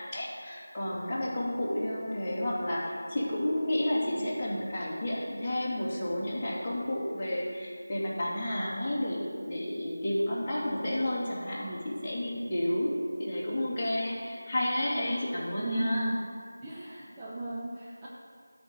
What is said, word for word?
đấy. Còn các cái công cụ như thế, hoặc là chị cũng nghĩ là chị sẽ cần cải thiện thêm một số những cái công cụ về về mặt bán hàng ấy, để để tìm contact nó dễ hơn chẳng hạn, thì chị sẽ nghiên cứu. Chị thấy cũng ok, hay đấy. Ê, chị cảm ơn nha. Cảm ơn.